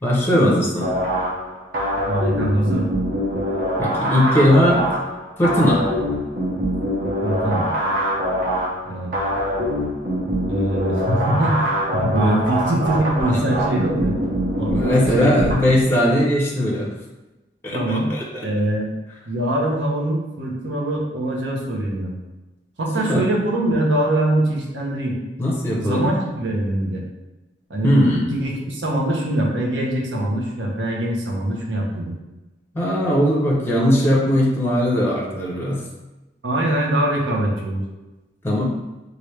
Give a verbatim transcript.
Başlıyorum hazırsan. Harika, hazırım. Peki ilk kelime fırtına. Fırtına. Ee, böyle dil çıtırı mesela şey oluyor. Onu Mesela beş saniye geçti bile. tamam. Ee, yarın havanın fırtınalı olacağı soruyorum ben. Hatta Süper. şöyle yapalım mı ya? Daha da ben bunu çeşitlendireyim. Nasıl Zaman yapalım? gibi verelim bir de. Hani Hmm. geçmiş zamanda şunu yap, veya gelecek zamanda şunu yap, veya geniş zamanda şunu yap gibi. Ha, olur bak, yanlış yapma ihtimali de artar biraz. Aynen aynen, daha rekabetçi olur. Tamam.